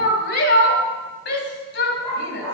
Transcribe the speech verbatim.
For real, Mister Penis.